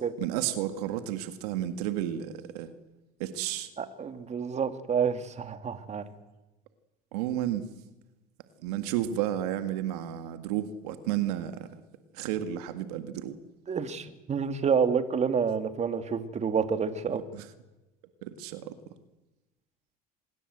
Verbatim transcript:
من اسوأ القرارات اللي شفتها من تريبل آه، اتش. بالظبط، ايوه صح. عموما ما نشوف بقى هيعمل ايه مع درو، واتمنى خير لحبيب قلب درو. ان ش- إن شاء الله كلنا نتمنى نشوف درو بطل ان شاء الله. ان شاء الله.